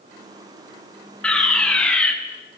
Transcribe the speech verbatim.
(no speech)